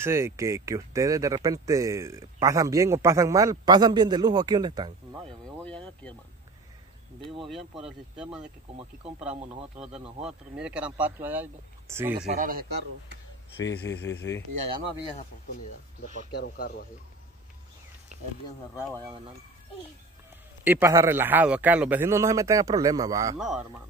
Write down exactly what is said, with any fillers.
Que, que ustedes de repente pasan bien o pasan mal, pasan bien de lujo aquí donde están. No, yo vivo bien aquí, hermano. Vivo bien por el sistema de que como aquí compramos nosotros de nosotros. Mire que eran patios allá, sí, donde sí. parar ese carro. Sí, sí, sí, sí. Y allá no había esa oportunidad de parquear un carro así. Es bien cerrado allá adelante. Y pasa relajado acá, los vecinos no se meten a problemas, va. No, hermano.